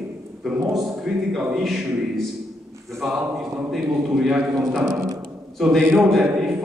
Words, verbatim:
The most critical issue is the valve is not able to react on time. So they know that if